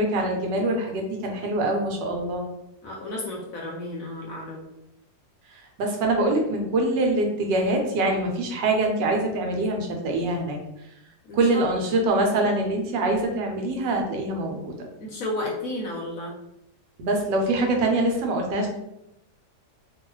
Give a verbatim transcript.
على الجمال والحاجات دي كان حلو أوي ما شاء الله. آه، وناس محترمين آه العرب. بس فأنا باقول لِك من كل الاتجاهات يعني ما فيش حاجة أنتِ عايزة تعمليها مش هتلاقيها هناك، إن كل شاء الله. الأنشطة مثلًا اللي أنتِ عايزة تعمليها هتلاقيها موجودة. أنتِ شوّقتينا والله. بس لو في حاجة تانية لسه ما قُلتهاش